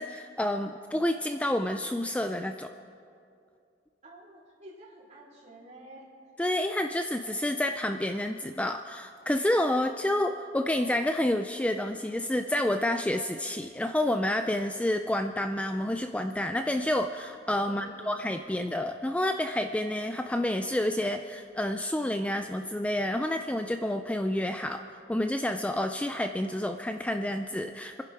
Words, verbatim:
呃，不会进到我们宿舍的那种。啊，诶，这样很安全呢。对，因为它就是只是在旁边这样子吧。可是我就我跟你讲一个很有趣的东西，就是在我大学时期，然后我们那边是关丹嘛，我们会去关丹那边就有呃蛮多海边的，然后那边海边呢，它旁边也是有一些嗯、呃树林啊什么之类的。然后那天我就跟我朋友约好，我们就想说哦去海边走走看看这样子。